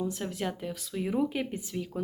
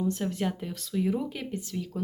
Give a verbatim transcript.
все взяти в свої руки, під свій контроль.